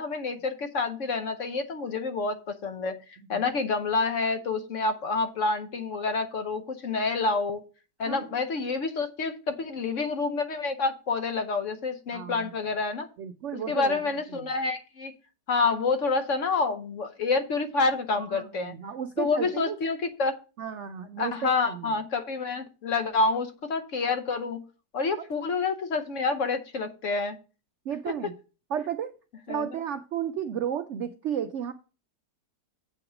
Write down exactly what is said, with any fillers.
हमें नेचर के साथ भी रहना चाहिए, ये तो मुझे भी बहुत पसंद है है ना, कि गमला है तो उसमें आप हाँ प्लांटिंग वगैरह करो, कुछ नए लाओ, है ना। हाँ मैं तो ये भी सोचती हूँ कि कभी लिविंग रूम में भी मैं एक आध पौधे लगाऊं, जैसे स्नेक हाँ, प्लांट वगैरह है ना, बिल्कुल वो उसके तो बारे में मैंने लगाना सुना चाहिए। है कि हाँ वो थोड़ा सा ना एयर प्यूरिफायर का काम हाँ करते हैं। हाँ, उसके तो वो भी चलते तो, सोचती हूँ कि क, हाँ हाँ नेचर। हाँ कभी मैं लगाऊं उसको, थोड़ा केयर करूं। और ये फूल वगैरह तो सच में यार बड़े अच्छे लगते हैं। ये तो है। और पता है क्या है होता ना। है, आपको उनकी ग्रोथ दिखती है कि हाँ